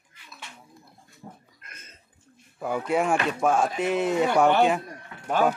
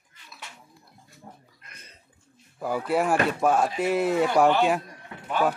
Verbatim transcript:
Pao kia ngaki pa ati pao kia. Pa